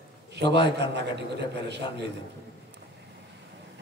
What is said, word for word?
সবাই কান্নাকাটি করে পেরেশান হয়ে যেত।